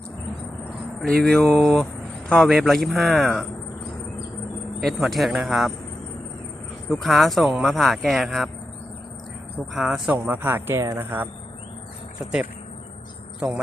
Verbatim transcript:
รีวิวท่อเวฟหนึ่งร้อยยี่สิบห้าเอสหัวเถิกนะครับลูกค้าส่งมาผ่าแก้ครับลูกค้าส่งมาผ่าแก้นะครับสเต็ปส่งมา